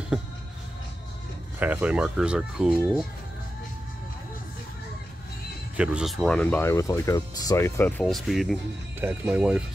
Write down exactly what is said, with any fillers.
Pathway markers are cool. Kid was just running by with like a scythe at full speed and attacked my wife.